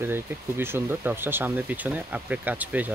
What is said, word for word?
রেখে খুবই সুন্দর টপসটা সামনে পিছনে আপনি কাজ পেয়ে যাবেন।